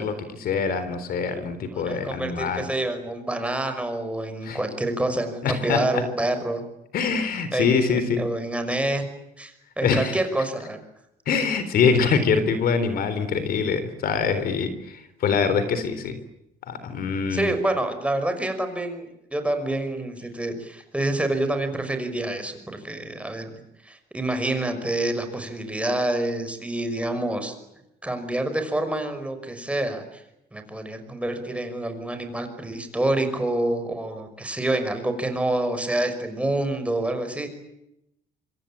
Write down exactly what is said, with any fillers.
lo que quisieras, no sé, algún tipo Podrías de convertir, qué sé animal. yo, en un banano o en cualquier cosa, en un capibara, un perro, Sí, sí, en, o sí. en anés, en cualquier cosa. Sí, cualquier tipo de animal increíble, ¿sabes? Y pues la verdad es que sí, sí. Ah, Sí, mm, bueno, la verdad que yo también, yo también, si te soy sincero, yo también preferiría eso, porque, a ver, imagínate las posibilidades y, digamos, cambiar de forma en lo que sea. Me podría convertir en algún animal prehistórico o, qué sé yo, en algo que no sea de este mundo o algo así.